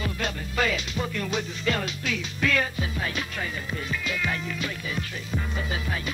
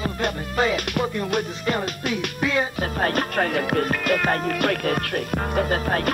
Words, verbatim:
Definitely fast, working with the scandalous thieves, bitch. That's how you train that bitch. That's how you break that trick. That's, that's how you